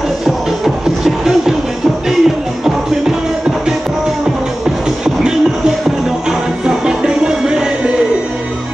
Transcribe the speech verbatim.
(no speech)